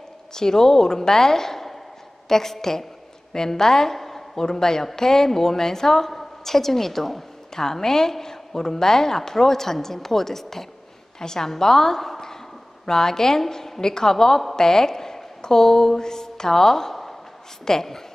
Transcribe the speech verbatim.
뒤로 오른발 백스텝, 왼발 오른발 옆에 모으면서 체중 이동. 다음에 오른발 앞으로 전진 포워드 스텝. 다시 한번 락 앤 리커버 백 코스터 스텝.